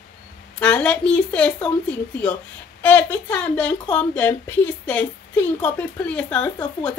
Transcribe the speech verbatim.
And let me say something to you. Every time them come, them piss, them stink up a place and so forth.